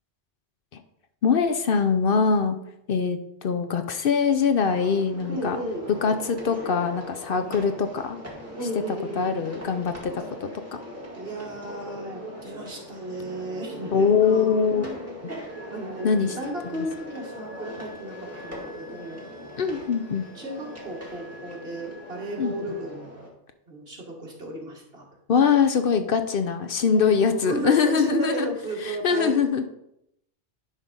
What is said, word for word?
萌えさんは、えーっと、学生時代、なんうんか部うん。活とか、なんかサークルとかうんしてたことあうん。る？頑張ってたこととか。いやー、やってましたね。で、まあ、おー。あの、何してた大学のんですか？時はサークル入ってなかったんだけど、うんうんうん。中学校、高校でバレーボールうん。部にあの所属しておりました。わー、すごいガチな、しんどいやつ。そうそう、しんどいやつと、で、